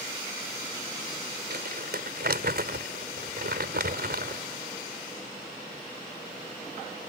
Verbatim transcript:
(no speech)